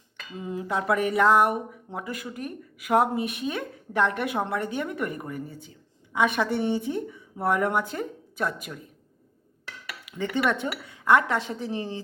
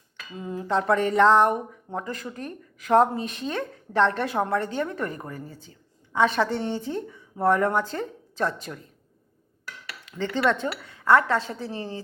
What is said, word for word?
তারপরে লাউ, মটরশুঁটি সব মিশিয়ে ডালটা সোমবারে দিয়ে আমি তৈরি করে নিয়েছি। আর সাথে নিয়েছি ময়লা মাছের চচ্চড়ি, দেখতে পাচ্ছ। আর তার সাথে নিয়ে নিয়েছি